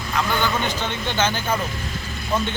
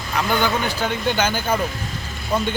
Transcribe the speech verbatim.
আমরা যখন স্টারিংটা ডাইনে কাটো কোন দিকে